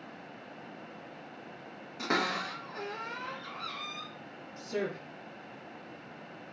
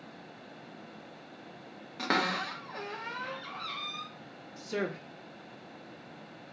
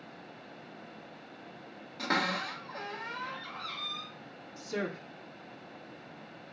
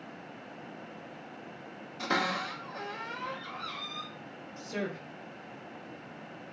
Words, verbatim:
Sir.